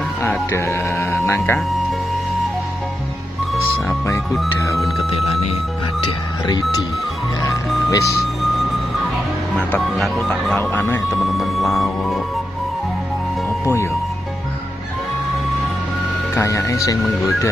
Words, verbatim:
ada nangka, apa itu daun ketelane ada ridi ya wis matat ngaku tak lauk anu ya teman-teman, lauk apa ya kayaknya sing menggoda